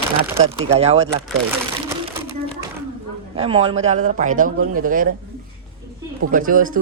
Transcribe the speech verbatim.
नाट करते का यावंच लागतंय काय मॉलमध्ये आलं तर फायदा करून घेतो काय रे फुकटची वस्तू